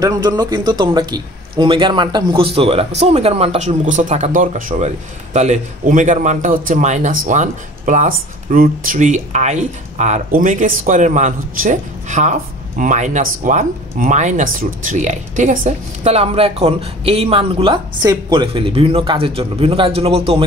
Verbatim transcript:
এটার জন্য কিন্তু তোমরা কি ওমেগার মানটা মুখস্থ করে রাখো। সো ওমেগার মানটা আসলে মুখস্থ থাকার দরকার সবারই। তাহলে ওমেগার মানটা হচ্ছে minus one plus root three I, R omega স্কোয়ারের মান হচ্ছে half minus one minus root three I. ঠিক আছে, তাহলে আমরা এখন এই মানগুলা সেভ করে ফেলি বিভিন্ন কাজের জন্য। বিভিন্ন কাজের জন্য বলতে